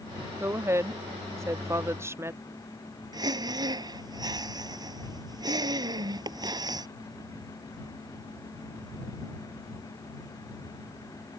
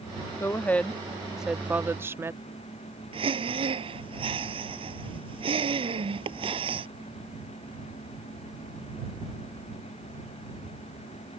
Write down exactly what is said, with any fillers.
Go ahead, said Father Schmidt.